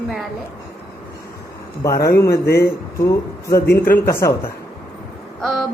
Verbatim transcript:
मिळाले. बारावी मध्ये तू तुझा दिनक्रम कसा होता?